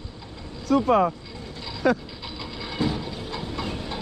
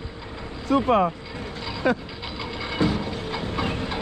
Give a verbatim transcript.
Super.